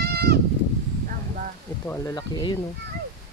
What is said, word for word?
Ito ang lalaki, ayun oh.